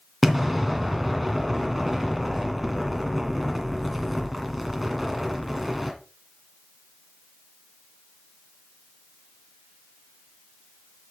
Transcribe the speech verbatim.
(no speech)